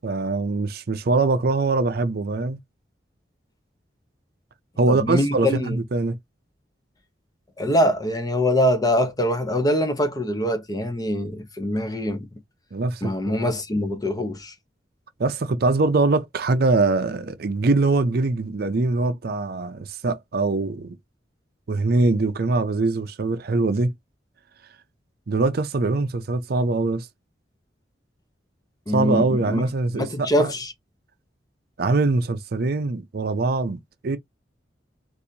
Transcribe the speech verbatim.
مش مش ولا بكرهه ولا بحبه، فاهم؟ هو ده طب بس مين ولا في كان؟ حد تاني؟ لا يعني هو ده ده اكتر واحد، او ده اللي انا فاكره دلوقتي يعني في دماغي. نفس ما- الكلام. ممثل ما بطيقهوش. بس كنت عايز برضه اقول لك حاجه. الجيل اللي هو الجيل القديم اللي هو بتاع السقا و- وهنيدي وكريم عبد العزيز والشباب الحلوه دي، دلوقتي اصلا بيعملوا مسلسلات صعبه قوي، بس صعبه م- قوي. يعني ما مثلا ما السقا تتشافش. عامل مسلسلين ورا بعض، ايه